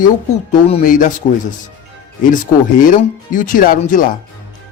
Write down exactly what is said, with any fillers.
e ocultou no meio das coisas. Eles correram e o tiraram de lá.